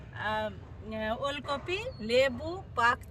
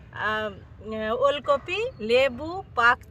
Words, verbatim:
ওলকপি, লেবু, পাক